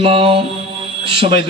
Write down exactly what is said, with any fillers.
সবাই